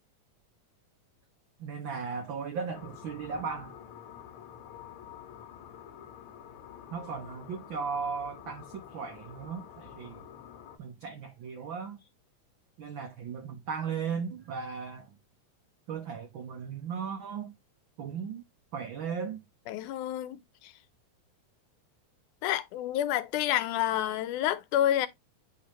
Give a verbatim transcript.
Nên là tôi rất là thường xuyên đi đá banh. Nó còn giúp cho tăng sức khỏe nữa, tại vì mình chạy nhảy nhiều á, nên là thể lực mình tăng lên và cơ thể của mình nó cũng khỏe lên. Vậy hơn. Thế, nhưng mà tuy rằng là lớp tôi là